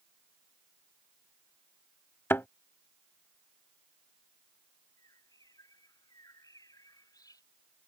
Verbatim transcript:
(no speech)